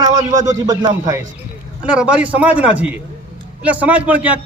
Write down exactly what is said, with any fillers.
આવા વિવાદોથી બદનામ થાય છે અને રબારી સમાજના છીએ એટલે સમાજ પણ ક્યાંક